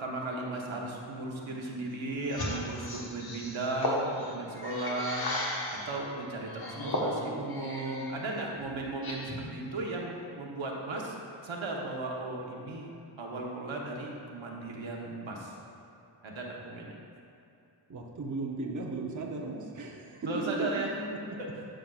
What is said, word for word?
pertama kali nggak harus mengurus diri sendiri atau mengurus pindah dan sekolah atau mencari transportasi umum. Ada nggak momen-momen seperti itu yang membuat Mas sadar bahwa oh ini awal mula dari kemandirian Mas? Ada nggak momen? Waktu belum pindah belum sadar Mas. Belum sadar ya?